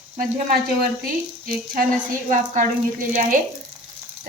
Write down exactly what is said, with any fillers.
मध्यम आचेवरती एक छान अशी वाफ काढून घेतलेली आहे।